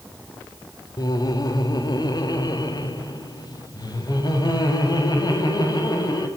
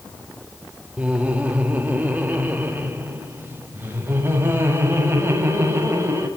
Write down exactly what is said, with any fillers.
(no speech)